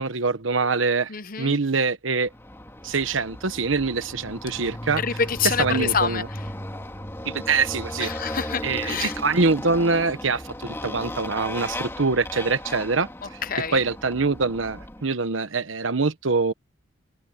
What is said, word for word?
non ricordo male, Mh-mh. milleseicento, sì, nel milleseicento circa, che Ripetizione stava per Newton. l'esame. Ripet eh sì, così. Ehm, ci stava Newton che ha fatto tutta quanta una una struttura, eccetera, eccetera, che poi in Okay. realtà Newton Newton e era molto